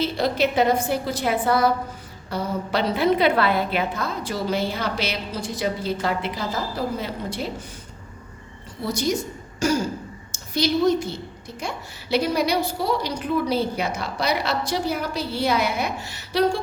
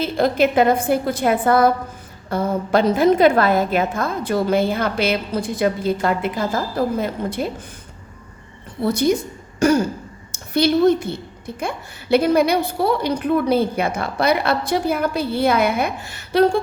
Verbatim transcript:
के तरफ से कुछ ऐसा बंधन करवाया गया था जो मैं यहाँ पे, मुझे जब ये कार्ड दिखा था तो मैं मुझे वो चीज़ फील हुई थी, ठीक है, लेकिन मैंने उसको इंक्लूड नहीं किया था। पर अब जब यहाँ पे ये आया है तो इनको